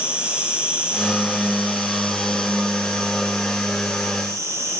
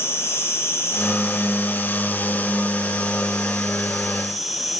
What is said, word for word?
(no speech)